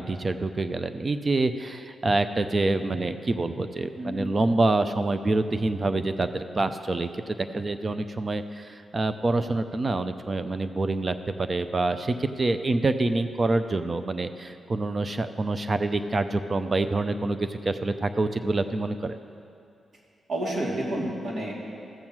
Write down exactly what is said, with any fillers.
Teacher ঢুকে গেলেন। এই যে আ একটা যে মানে কি বলবো যে মানে লম্বা সময় বিরতিহীনভাবে যে তাদের ক্লাস চলে, এক্ষেত্রে দেখা যায় যে অনেক সময় আ পড়াশোনাটা না অনেক সময় মানে বোরিং লাগতে পারে বা সেক্ষেত্রে এন্টারটেইনিং করার জন্য মানে কোনো ন শা কোনো শারীরিক কার্যক্রম বা এই ধরনের কোনো কিছু কি আসলে থাকা উচিত বলে আপনি মনে করেন? অবশ্যই দেখুন মানে